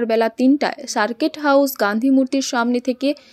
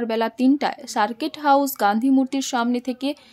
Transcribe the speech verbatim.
বেলা তিনটায় circuit house Gandhi মূর্তির সামনে থেকে